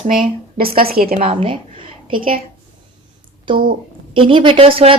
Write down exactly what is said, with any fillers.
में डिस्कस किए थे मैम ने, ठीक है। तो इनहिबिटर्स थोड़ा